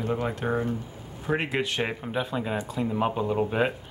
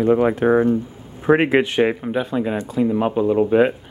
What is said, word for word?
They look like they're in pretty good shape. I'm definitely gonna clean them up a little bit.